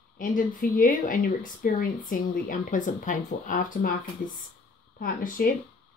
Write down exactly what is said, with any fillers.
ended for you and you're experiencing the unpleasant, painful aftermath of this partnership.